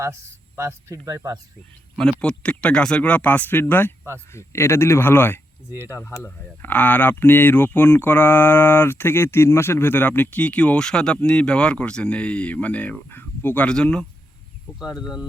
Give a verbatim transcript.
পাঁচ পাঁচ feet by পাঁচ ফিট, মানে প্রত্যেকটা গাছের গোড়া পাঁচ ফিট বাই পাঁচ ফিট। এটা দিলে ভালো হয়? জি, এটা ভালো হয়। আর আপনি এই রোপণ করার থেকে তিন মাসের ভেতরে আপনি কি কি ঔষধ আপনি ব্যবহার করছেন এই মানে পোকার জন্য? পোকার জন্য